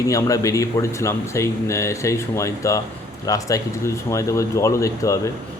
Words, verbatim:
নিয়ে আমরা বেরিয়ে পড়েছিলাম সেই সেই সময় তা রাস্তায় কিছু কিছু সময় দেখবে জলও দেখতে পাবে।